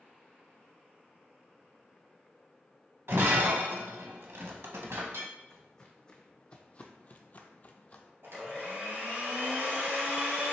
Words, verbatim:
(no speech)